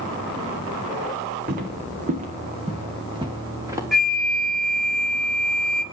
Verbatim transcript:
(no speech)